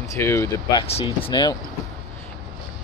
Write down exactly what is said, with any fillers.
Into the back seats now.